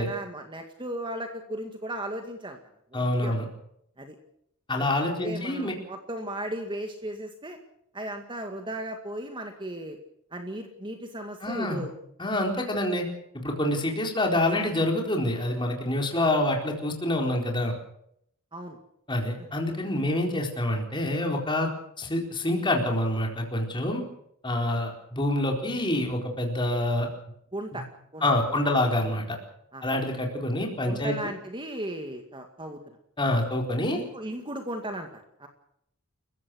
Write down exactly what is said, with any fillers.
ఆ! మ నెక్స్టు వాళ్ళకి గురించి కూడా ఆలోచించాలి మనం. ముఖ్యం. అవునవును. అది. అలా లేకపోతే ఆలోచించి మనం మె మొత్తం వాడి వేస్ట్ చేసేస్తే అదంతా వృధాగా పోయి మనకి ఆ నీర్ నీటి ఆ! సమస్య ఎదురవుతుంది. ఆ! అంతే కదండీ. ఇప్పుడు కొన్ని సిటీస్‌లో అది ఆల్రెడీ జరుగుతుంది. అది మనకి న్యూస్‌లో వాటిలో చూస్తూనే ఉన్నాం కదా! అవును. అదే. అందుకని మేమేం చేస్తామంటే ఒక సి సింక్ అంటామనమాట కొంచెం ఆహ్, భూమిలోకి ఒక పెద్ద గుంట. ఆ! గుంట. కుండలాగా అనమాట. ఆహా! అలాంటిది కట్టుకొని గుంట పంచాయతీ లాంటిది త తవ్వుతున్నారు. ఆ! తవ్వుకొని ఇంకు ఇంకుడు గుంటలంటారు. ఆ!